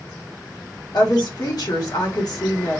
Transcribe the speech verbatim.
Of his features I could see nothing.